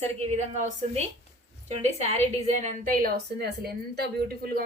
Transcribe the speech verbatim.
సరికి ఈ విధంగా వస్తుంది చూడండి. శారీ డిజైన్ అంతా ఇలా వస్తుంది. అసలు ఎంత బ్యూటిఫుల్ గా